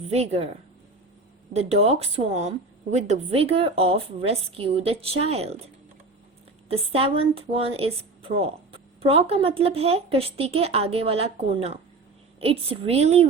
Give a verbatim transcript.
vigor. The dogs swarm with the vigor of rescue the child. The seventh one is prop. Prop का मतलब है कश्ती के आगे वाला कोना. It's really